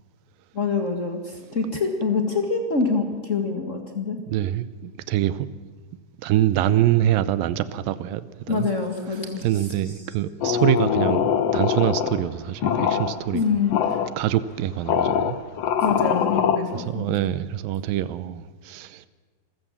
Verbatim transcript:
맞아요, 맞아요. 되게 특, 뭔가 특이했던 겨, 기억이 있는 것 같은데. 네, 되게 호- 난, 난해하다, 난잡하다고 해야 되나? 맞아요, 맞아요. 했는데 그 스토리가 그냥 단순한 스토리여서 사실 그 핵심 스토리 음, 가족에 관한 거잖아요. 맞아요, 미국에서. 그래서 네, 그래서 되게 어,